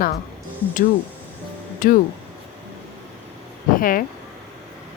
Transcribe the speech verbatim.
ना, do, do है